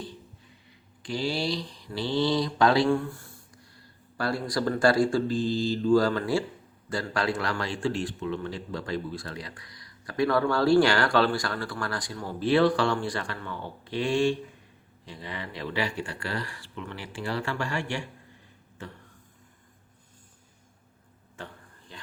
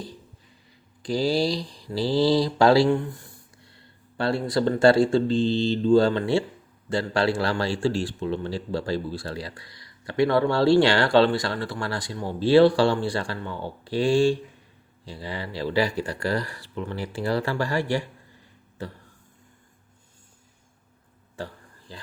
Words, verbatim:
Oke, ini paling paling sebentar itu di dua menit dan paling lama itu di sepuluh menit, Bapak Ibu bisa lihat. Tapi normalinya kalau misalkan untuk manasin mobil, kalau misalkan mau oke, okay, ya kan, ya udah kita ke sepuluh menit, tinggal tambah aja. Tuh. Tuh, ya.